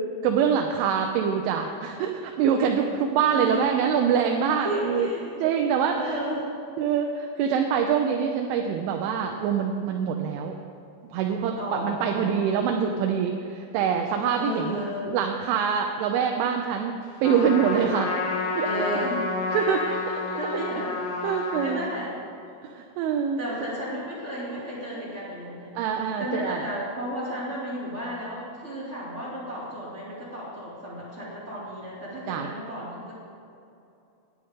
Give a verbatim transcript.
กระเบื้องหลังคาปลิวจ้ะ ปลิวกันทุกทุกบ้านเลยละแวกนั้นลมแรงมาก จริง แต่ว่า เออ คือ คือฉันไปโชคดีที่ฉันไปถึงแบบว่าลมมันมันหมดแล้ว พายุเขา อ๋อ ป มันไปพอดี แล้วมันหยุดพอดี แต่สภาพที่เห็นหลังคาละแวกบ้านฉันปลิวกันหมดเลยค่ะ เออ นั่นสิคะ เอก็นั่นแหละ อ เอแต่ อ แต่ฉันน่ะไม่เคย ไม่เคยเจอเหตุการณ์อย่างนั้นนะ อา แต่ๆ เจนั่นแหละ แต่อ พอ พอฉันน่ะมาอยู่บ้านแล้ว คือถามว่ามันตอบโจทย์ไหม มันก็ตอบโจทย์สำหรับฉัน ณ ตอนนี้นะ แต่ถ้าเกจิดว่าเมื่อะ ก่อนมันก็